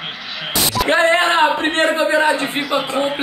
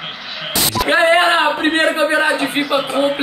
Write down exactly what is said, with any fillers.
Galera, primeiro campeonato de FIFA completo.